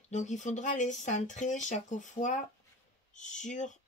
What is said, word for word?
Donc, il faudra les centrer chaque fois sur